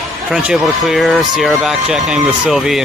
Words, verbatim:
Trench able to clear. Sierra back checking with Sylvie.